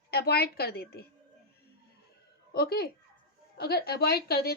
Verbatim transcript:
Avoid कर देते, okay. अगर अवॉइड कर देते